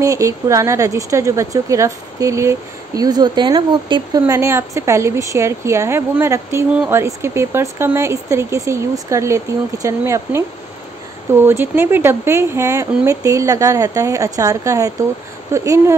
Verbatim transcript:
में एक पुराना रजिस्टर जो बच्चों के रफ के लिए यूज़ होते हैं ना, वो टिप मैंने आपसे पहले भी शेयर किया है, वो मैं रखती हूँ और इसके पेपर्स का मैं इस तरीके से यूज़ कर लेती हूँ किचन में अपने। तो जितने भी डब्बे हैं उनमें तेल लगा रहता है अचार का है तो तो इन